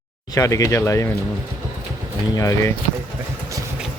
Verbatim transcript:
ਛੱਡ ਕੇ ਚੱਲਾ ਜੇ ਮੈਨੂੰ ਹੁਣ ਅਸੀਂ ਆ ਗਏ